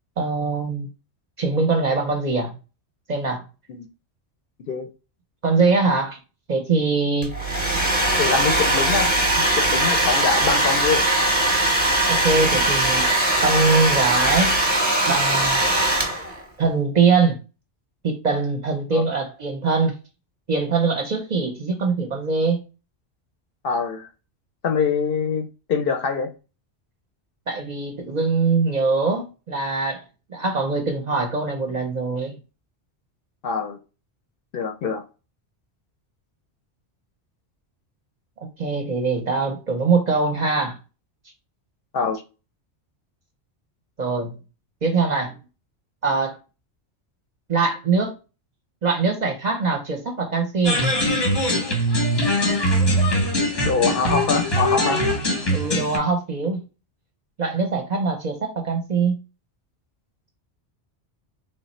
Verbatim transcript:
Ờ, chứng minh con gái bằng con gì à? Xem nào. Ừ, ok. Con dê á hả? Thế thì Thì là mình chứng minh á, chứng minh một con gái bằng con dê. ok, thế thì con gái bằng thần tiên. Thì tần thần tiên gọi là tiền thân. Tiền thân gọi là trước khỉ thì trước con khỉ con dê. Ờ, sao mới tìm được hay đấy? Tại vì tự dưng nhớ là đã có người từng hỏi câu này một lần rồi. Ờ, được, được. Ok, thế để tao đổ nó một câu ha. Ờ, Rồi, tiếp theo này. Ờ, lại nước loại nước giải khát nào chứa sắt và canxi? đồ hóa học á, hóa học á. Ừ, đồ hóa học xíu. Loại nước giải khát nào chứa sắt và canxi?